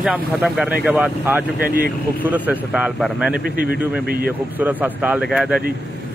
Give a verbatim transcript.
शाम खत्म करने के बाद आ चुके हैं जी एक खूबसूरत से अस्पताल पर। मैंने पिछली वीडियो में भी ये खूबसूरत सा अस्पताल दिखाया था जी।